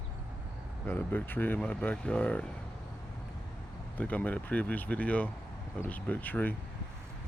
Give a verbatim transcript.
Got a big tree in my backyard. I think I made a previous video of this big tree.